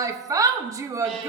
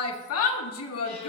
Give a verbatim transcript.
I found you a